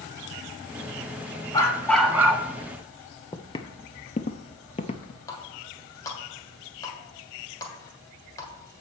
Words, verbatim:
(no speech)